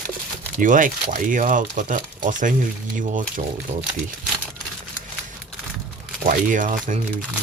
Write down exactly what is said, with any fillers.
如果係鬼嘅話，我覺得我想要 E 窩做多啲。鬼嘅話，我想要 E。